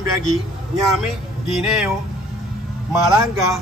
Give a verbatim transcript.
Nyame, Guineo, Malanga,